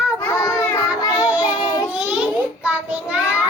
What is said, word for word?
Mga baby, kami nga